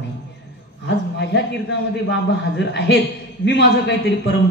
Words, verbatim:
आज माझ्या कीर्तनामध्ये बाबा हजर आहेत, मी माझं काहीतरी परम